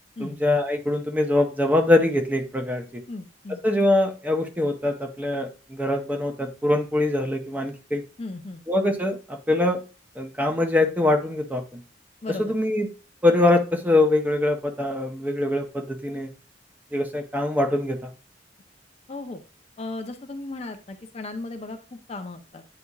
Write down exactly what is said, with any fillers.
हं. तुमच्या आईकडून तुम्ही जबाब जबाबदारी घेतली एक प्रकारची. हं, हं. असं जेव्हा या गोष्टी होतात आपल्या घरात बनवतात, पुरणपोळी झालं किंवा आणखी काही, हं, हं. तेव्हा कसं आपल्याला अ, कामं जे आहेत ते वाटून घेतो आपण. तसं बरोबर. तुम्ही परिवारात कसं वेगवेगळ्या पदा वेगवेगळ्या पद्धतीने ते कसं काम वाटून घेता? हो, हो. अ, जसं तुम्ही म्हणालात ना, की सणांमध्ये बघा खूप कामं असतात.